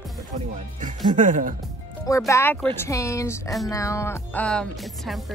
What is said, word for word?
Number twenty-one. We're back, we're changed, and now um, it's time for